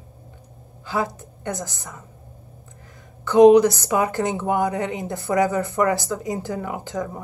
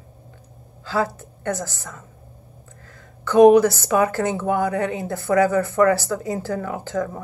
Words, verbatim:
hot as a sun. Cold as sparkling water in the forever forest of internal turmoil.